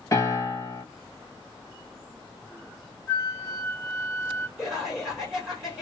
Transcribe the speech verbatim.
(no speech)